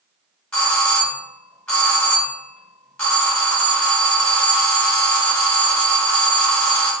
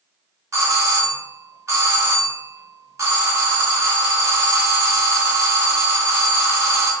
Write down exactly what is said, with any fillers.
(no speech)